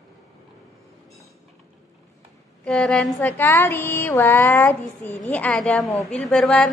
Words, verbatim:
Keren sekali. Wah, di sini ada mobil berwarna